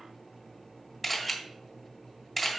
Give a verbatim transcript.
(no speech)